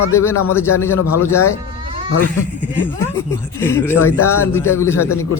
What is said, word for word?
দেবেন, আমাদের জার্নি যেন ভালো যায়। ভালো শয়তান দুইটা মিলে শয়তানি করছে।